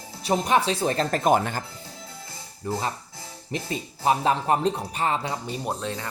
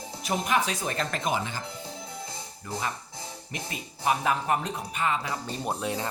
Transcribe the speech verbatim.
ชมภาพสวยๆกันไปก่อนนะครับดูครับมิติความดำความลึกของภาพนะครับมีหมดเลยนะครับ